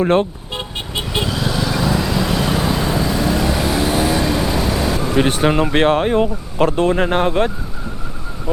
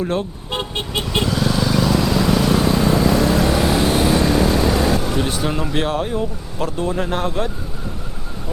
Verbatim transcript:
Ulog. Bilis lang ng biyahe, oh. Cardona na agad.